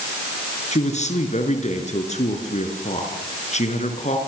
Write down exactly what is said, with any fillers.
She would sleep every day till two or three o'clock. She had her coffee